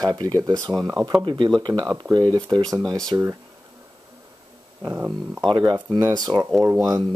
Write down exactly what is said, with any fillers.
happy to get this one. I'll probably be looking to upgrade if there's a nicer um, autograph than this, or, or one